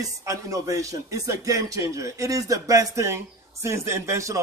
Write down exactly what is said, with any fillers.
It's an innovation. It's a game changer. It is the best thing since the invention of